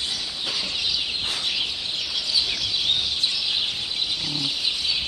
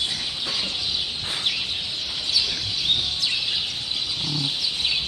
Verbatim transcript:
(no speech)